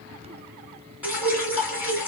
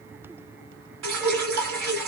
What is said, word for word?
(no speech)